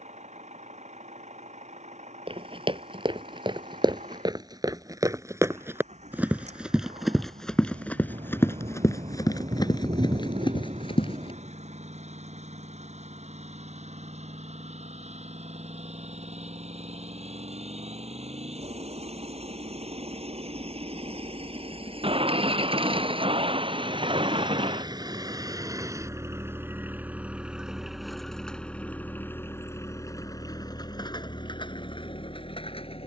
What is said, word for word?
(no speech)